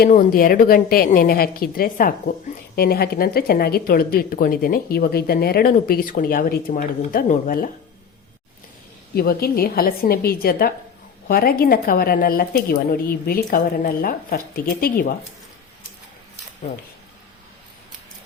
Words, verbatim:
ಏನು ಒಂದು ಎರಡು ಗಂಟೆ ನೆನೆ ಹಾಕಿದ್ರೆ ಸಾಕು. ನೆನೆ ಹಾಕಿದ ನಂತರ ಚೆನ್ನಾಗಿ ತೊಳೆದು ಇಟ್ಕೊಂಡಿದ್ದೇನೆ. ಇವಾಗ ಇದನ್ನೆರಡನ್ನು ಉಪಯೋಗಿಸ್ಕೊಂಡು ಯಾವ ರೀತಿ ಮಾಡೋದು ಅಂತ ನೋಡುವಲ್ಲ. ಇವಾಗ ಇಲ್ಲಿ ಹಲಸಿನ ಬೀಜದ ಹೊರಗಿನ ಕವರನ್ನೆಲ್ಲ ತೆಗೆಯುವ. ನೋಡಿ, ಈ ಬಿಳಿ ಕವರನ್ನೆಲ್ಲ ಫಸ್ಟಿಗೆ ತೆಗೆಯುವ. ನೋಡಿ,